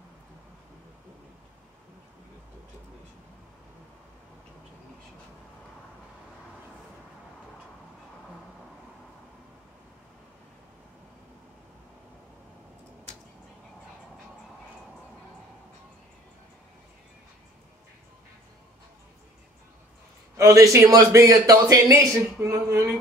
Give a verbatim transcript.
Oh, this shit must be a thought technician.